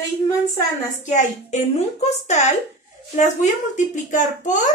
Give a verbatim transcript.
seis manzanas que hay en un costal, las voy a multiplicar por